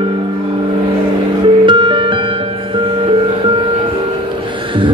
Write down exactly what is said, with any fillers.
(no speech)